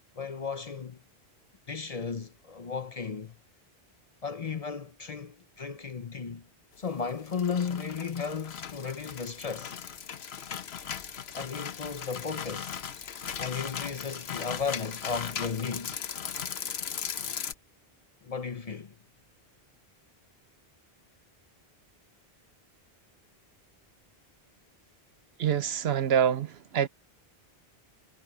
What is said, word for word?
while washing dishes, uh, walking, or even drink, drinking tea. So, mindfulness really helps to reduce the stress and improves the focus and increases the awareness of your needs. What do you feel? Yes, and um, I